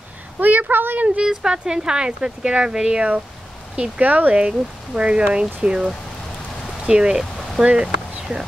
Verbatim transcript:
Well, you're probably going to do this about ten times, but to get our video keep going, we're going to do it